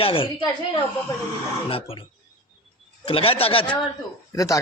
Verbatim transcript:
આગળ ના પડો લગાય તાકાત એ તો